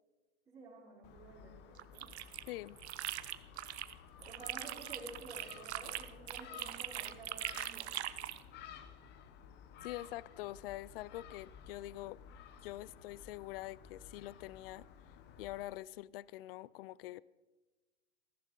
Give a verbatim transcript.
¿Qué se llama monocultivo? Sí. Sí, exacto, o sea, es algo que yo digo, yo estoy segura de que sí lo tenía y ahora resulta que no, como que